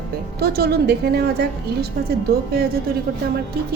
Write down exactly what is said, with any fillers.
তো চলুন দেখে নেওয়া যাক ইলিশ মাছের দো পেঁয়াজু তৈরি করতে আমার কি কি